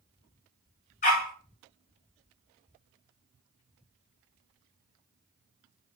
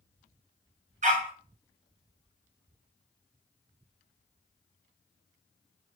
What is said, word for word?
(no speech)